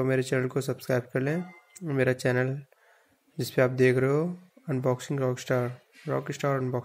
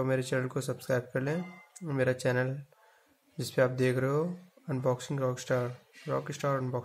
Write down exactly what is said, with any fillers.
तो मेरे चैनल को सब्सक्राइब कर लें। मेरा चैनल जिस पे आप देख रहे हो अनबॉक्सिंग रॉकस्टार रॉकस्टार अनबॉक्सिंग।